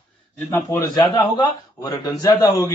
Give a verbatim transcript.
जितना फोर्स ज्यादा होगा वो रिडक्टेंस ज्यादा होगी।